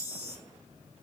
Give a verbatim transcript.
(no speech)